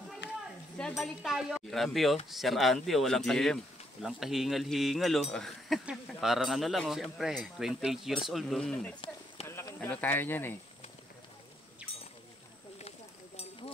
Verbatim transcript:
Sir, balik tayo. Grabe oh, Sir Andy oh, walang kahi walang kahingal-hingal oh. Parang ano lang oh. Siyempre, twenty-eight years old oh. Mm. Ano tayo niyan eh?